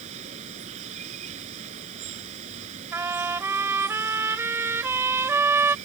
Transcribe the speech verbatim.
(no speech)